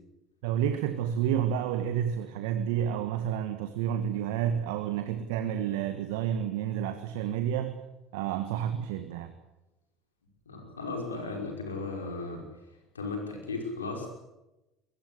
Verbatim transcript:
لو ليك في التصوير بقى والايديتس والحاجات دي، او مثلا تصوير الفيديوهات، او انك انت تعمل ديزاين ينزل على السوشيال ميديا، آه، انصحك بشدة يعني. آه، خلاص بقى يلا كده بقى. تم التأكيد خلاص.